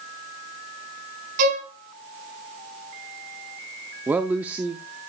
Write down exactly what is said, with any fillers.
Well, Lucy,